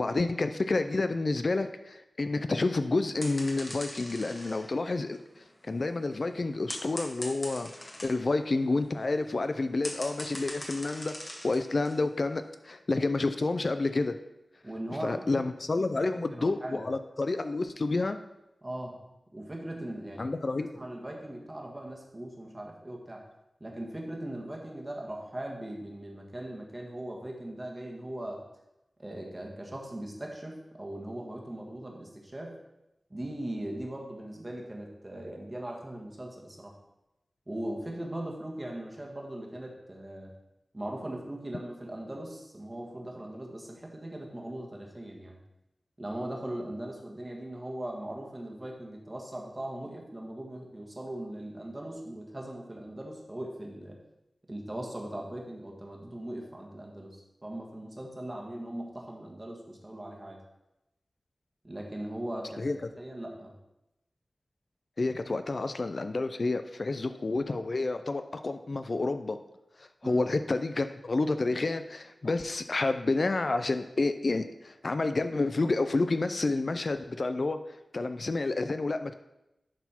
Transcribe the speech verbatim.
وبعدين كانت فكره جديده بالنسبه لك انك تشوف الجزء من الفايكنج، لان لو تلاحظ كان دايما الفايكنج اسطوره اللي هو الفايكنج وانت عارف وعارف البلاد اه ماشي اللي هي فنلندا وايسلندا والكلام ده، لكن ما شفتهمش قبل كده. فلما سلط عليهم الضوء وعلى الطريقه اللي وصلوا بيها اه وفكره ان يعني عندك رهيب عن الفايكنج بتعرف بقى ناس فلوس ومش عارف ايه وبتاع، لكن فكره ان الفايكنج ده رحال من مكان لمكان، هو فايكنج ده جاي ان هو كشخص بيستكشف او ان هو هويته مربوطه بالاستكشاف، دي دي برضه بالنسبه لي كانت يعني دي انا عرفتها من المسلسل الصراحه. وفكره برضه فلوكي يعني المشاهد برضه اللي كانت معروفه لفلوكي لما في الاندلس، ما هو المفروض دخل الاندلس بس الحته دي كانت مغلوطه تاريخيا يعني. لما هو دخلوا الاندلس والدنيا دي ان هو معروف ان الفايكنج التوسع بتاعهم وقف لما جم يوصلوا للاندلس واتهزموا في الاندلس، فوقف التوسع بتاع الفايكنج او تمددهم وقف عند الاندلس. فهم في المسلسل عاملين ان هم اقتحموا الاندلس واستولوا عليها عادي، لكن هو هي كانت لا هي كانت وقتها اصلا الاندلس هي في عز قوتها وهي يعتبر اقوى ما في اوروبا. هو الحته دي كانت مغلوطه تاريخيا بس حبيناها عشان ايه يعني، عمل جنب من فلوكي او فلوكي يمثل المشهد بتاع اللي هو بتاع لما سمع الاذان ولا ما